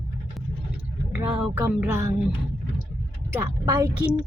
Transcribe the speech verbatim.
เรากำลังจะไปกิน